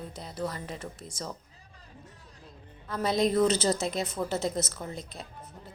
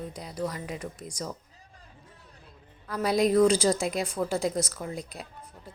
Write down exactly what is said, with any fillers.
ಇದೆ, ಅದು hundred rupees. ಆಮೇಲೆ ಇವ್ರ ಜೊತೆಗೆ ಫೋಟೋ ತೆಗೆಸ್ಕೊಳ್ಳಿಕ್ಕೆ ಫೋಟೋ